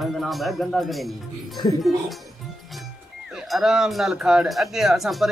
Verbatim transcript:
नाम है गंदा करेनी आराम नाल खाड़ अगे असां